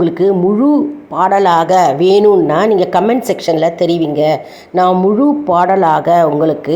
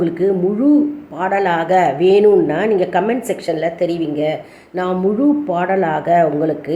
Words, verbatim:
உங்களுக்கு முழு பாடலாக வேணும்னா நீங்கள் கமெண்ட் செக்ஷனில் தெரிவிங்க. நான் முழு பாடலாக உங்களுக்கு